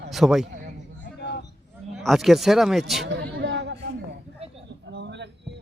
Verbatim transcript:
সবাই আজকের সেরা ম্যাচ।